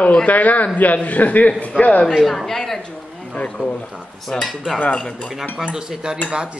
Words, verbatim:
Oh, Thailandia, hai ragione. Eccola. Guarda, fino a quando siete arrivati